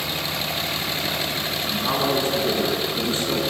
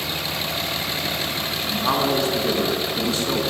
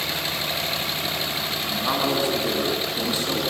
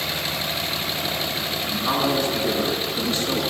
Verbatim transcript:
Our Lord's together in the story.